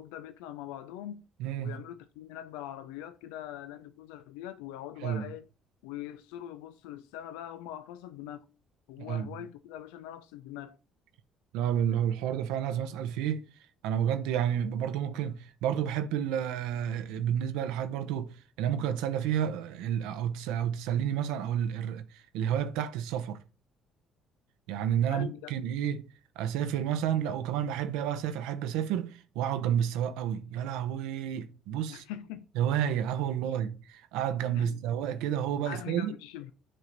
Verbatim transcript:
ده بيطلع مع بعضهم امم. ويعملوا تخييم هناك بالعربيات كده، لاند كروزر ديت، ويقعدوا حلو. بقى ايه، ويفصلوا يبصوا للسما بقى، هم فصل دماغهم. هو حلو. هوايته كده يا باشا ان انا افصل دماغي. لا بال- الحوار ده فعلا لازم اسال فيه. انا بجد يعني برضو ممكن، برضو بحب ال- بالنسبه للحاجات برضو اللي أنا ممكن اتسلى فيها ال- او تس- او تسليني مثلا، او ال- ال- الهوايه بتاعت السفر. يعني ان انا حلو ده. ممكن ايه اسافر مثلا. لا وكمان بحب بقى اسافر، احب اسافر واقعد جنب السواق قوي. يا لهوي بص، هوايه اه والله. اقعد جنب السواق كده هو بقى قعدني جنب يسايق. الشبل.